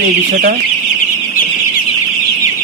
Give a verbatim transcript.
এই বিষয়টা